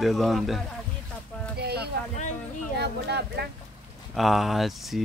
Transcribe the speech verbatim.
¿De dónde? De ahí bajó el día, bola blanca. Ah, sí.